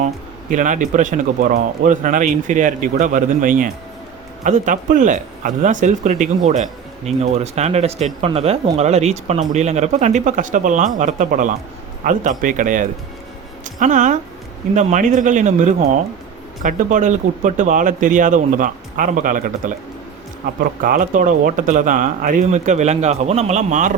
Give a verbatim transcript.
இல்லைனா டிப்ரெஷனுக்கு போகிறோம், ஒரு சில நேரம் இன்ஃபீரியாரிட்டி கூட வருதுன்னு வைங்க. அது தப்பு இல்லை, அதுதான் செல்ஃப் கிரிட்டிக்கும் கூட. நீங்கள் ஒரு ஸ்டாண்டர்டை செட் பண்ணதை உங்களால் ரீச் பண்ண முடியலைங்கிறப்ப கண்டிப்பாக கஷ்டப்படலாம், வருத்தப்படலாம், அது தப்பே கிடையாது. ஆனால் இந்த மனிதர்கள் என்ன மிருகம் கட்டுப்பாடுகளுக்கு உட்பட்டு வாழ தெரியாத ஒன்று தான் ஆரம்ப காலகட்டத்தில். அப்புறம் காலத்தோட ஓட்டத்தில் தான் அறிவுமிக்க விலங்காகவும் நம்மளாம் மாறுறோம்.